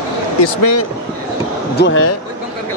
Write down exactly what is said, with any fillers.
इसमें जो है